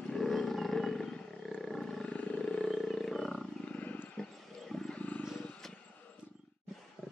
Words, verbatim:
(no speech)